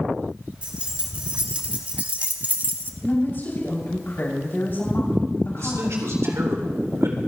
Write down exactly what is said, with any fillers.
In the midst of the open prairie, there is a mountain. The stench was terrible.